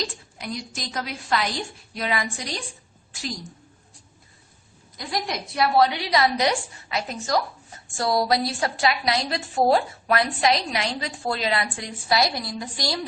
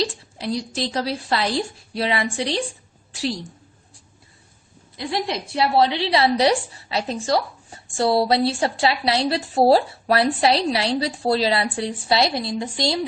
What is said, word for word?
and you take away five, your answer is three. Isn't it? You have already done this. I think so. So when you subtract nine with four, one side, nine with four, your answer is five, and in the same